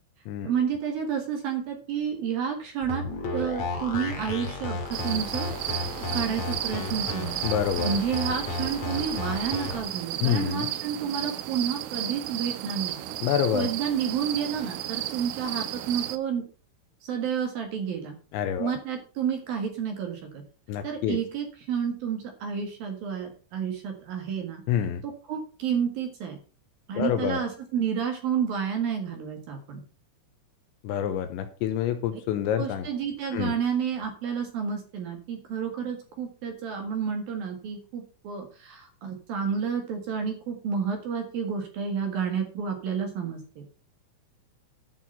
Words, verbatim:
हं. म्हणजे त्याच्यात असं सांगतात, की ह्या क्षणात अ, तुम्ही आयुष्य अख्खं तुमचं काढायचा प्रयत्न करा. बरोबर. म्हणजे हा क्षण तुम्ही वाया नका घालवू. कारण हा हं. क्षण तुम्हाला पुन्हा कधीच भेटणार नाही. तो बरोबर. एकदा निघून गेला ना, तर तुमच्या हातातनं तो सदैवसाठी गेला. अरे मग वाह! त्यात तुम्ही काहीच नाही करू शकत. तर नक्कीच. एक-एक क्षण तुमचं आयुष्यात जो आहे आयुष्यात आहे ना, हं. तो खूप किमतीचा आहे आणि त्याला बरोबर. असंच निराश होऊन वाया नाही घालवायचा आपण. बरोबर. नक्कीच म्हणजे खूप एक सुंदर गोष्ट सांग जी त्या हं. गाण्याने आपल्याला समजते ना, ती खरोखरच खूप त्याचं आपण म्हणतो ना, की खूप अ, अ, चांगलं त्याचं आणि खूप महत्त्वाची गोष्ट ह्या गाण्या थ्रू आपल्याला समजते.